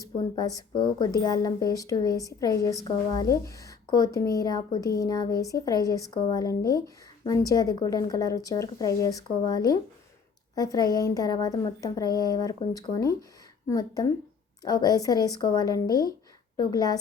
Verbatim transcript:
Spoon పసుపు, కొద్దిగా అల్లం పేస్ట్ వేసి ఫ్రై చేసుకోవాలి. కొత్తిమీర, పుదీనా వేసి ఫ్రై చేసుకోవాలండి. మంచిగా అది గోల్డెన్ కలర్ వచ్చే వరకు ఫ్రై చేసుకోవాలి. అది ఫ్రై అయిన తర్వాత మొత్తం ఫ్రై అయ్యే వరకు ఉంచుకొని మొత్తం ఒక ఎసరు వేసుకోవాలండి. Two glass